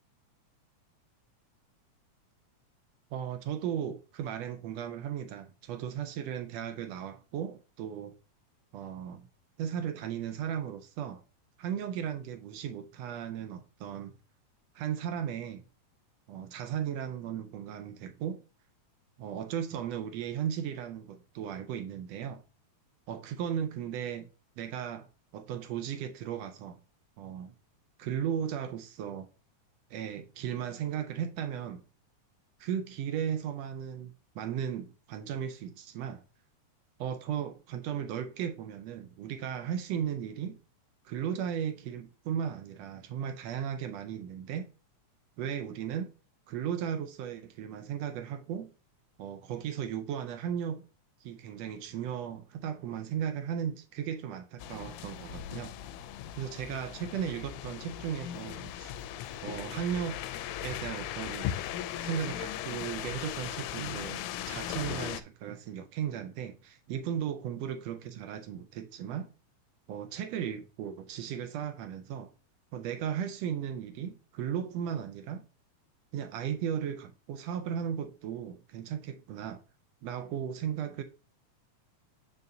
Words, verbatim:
어, 저도 그 말에는 공감을 합니다. 저도 사실은 대학을 나왔고, 또, 어, 회사를 다니는 사람으로서 학력이란 게 무시 못하는 어떤 한 사람의 어, 자산이라는 거는 공감이 되고, 어, 어쩔 수 없는 우리의 현실이라는 것도 알고 있는데요. 어, 그거는 근데 내가 어떤 조직에 들어가서, 어, 근로자로서의 길만 생각을 했다면 그 길에서만은 맞는 관점일 수 있지만, 어, 더 관점을 넓게 보면은 우리가 할 수 있는 일이 근로자의 길뿐만 아니라 정말 다양하게 많이 있는데, 왜 우리는 근로자로서의 길만 생각을 하고, 어, 거기서 요구하는 학력이 굉장히 중요하다고만 생각을 하는지, 그게 좀 안타까웠던 거거든요. 그래서 제가 최근에 읽었던 책 중에서, 어, 학력에 대한 어떤 생각을 바꾸게 해줬던 책이 뭐 자천이라는 작가가 쓴 역행자인데, 이분도 공부를 그렇게 잘하진 못했지만, 어, 책을 읽고 뭐 지식을 쌓아가면서 어, 내가 할 수 있는 일이 근로뿐만 아니라 그냥 아이디어를 갖고 사업을 하는 것도 괜찮겠구나 라고 생각을